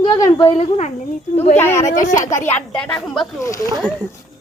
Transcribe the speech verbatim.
बैल घेऊन आणले तुमच्या घराच्या शेजारी अड्डा टाकून बसलो होतो